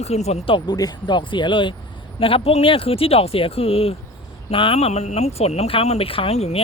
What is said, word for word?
คืนฝนตกดูดิดอกเสียเลยนะครับพวกนี้คือที่ดอกเสียคือน้ำอ่ะมันน้ำฝนน้ำค้างมันไปค้างอยู่เนี้ย